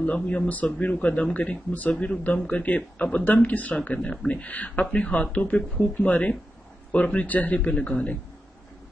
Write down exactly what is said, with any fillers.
या मुसव्विर का दम करें। मुसव्विर दम करके अब दम किस तरह करना है, अपने अपने हाथों पे फूंक मारें और अपने चेहरे पे लगा लें।